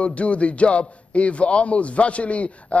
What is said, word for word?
do the job if almost virtually uh,